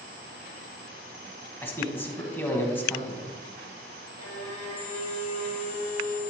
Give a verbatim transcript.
I speak the secret feeling of this company.